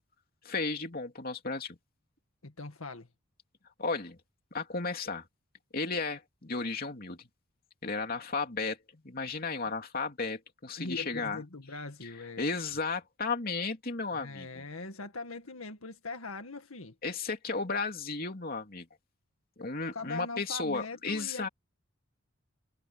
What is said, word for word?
fez de bom para o nosso Brasil? Então fale. Olhe, a começar, ele é de origem humilde. Ele era analfabeto. Imagina aí um analfabeto conseguir E é chegar. presidente do Brasil, é. Exatamente, meu amigo. É exatamente mesmo, por isso tá errado, meu filho. Esse aqui é o Brasil, meu amigo. O Um- cabo é uma pessoa. analfabeto e é.